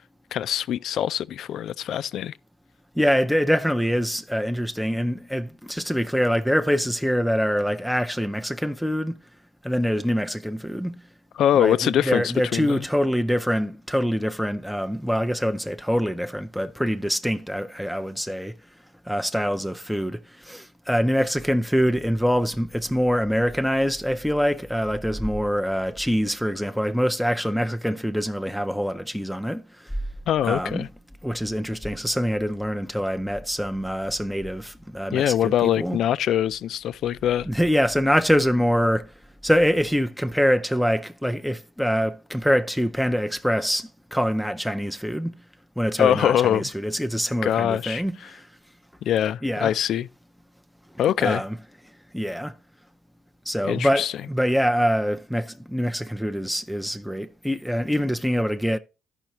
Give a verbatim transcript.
kind of sweet salsa before. That's fascinating. Yeah, it, it definitely is uh, interesting. And it, just to be clear, like there are places here that are like actually Mexican food, and then there's New Mexican food. Oh, Right, what's the they're difference they're between two them? totally different, totally different. Um, well, I guess I wouldn't say totally different, but pretty distinct. I, I, I would say uh, styles of food. Uh, New Mexican food involves it's more Americanized. I feel like uh, like there's more uh, cheese, for example. Like most actual Mexican food doesn't really have a whole lot of cheese on it, Oh, okay. which is interesting. So something I didn't learn until I met some uh, some native uh, Yeah, what Mexican about like people. nachos and stuff like that? Yeah, so nachos are more. So i- if you compare it to like like if uh, compare it to Panda Express, calling that Chinese food when it's really not Oh, Chinese food, it's it's a similar kind of gosh. thing. Yeah, I Yeah. see. Okay, Um, yeah. So, but interesting. but yeah, uh, Mex- New Mexican food is is great. E- uh, even just being able to get